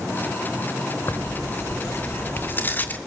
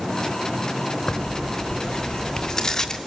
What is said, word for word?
(no speech)